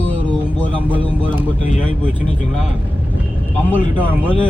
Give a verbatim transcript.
ஒரு ஒம்பது ஐம்பது ஒம்பது ஐம்பத்தஞ்சு ஆகி போச்சுன்னு வச்சுங்களேன். பம்பல் கிட்ட வரும்போது